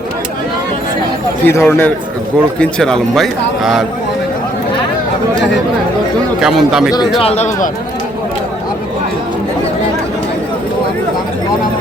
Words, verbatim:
কি ধরনের গরু কিনছেন আলম ভাই আর কেমন দামে কিনছেন?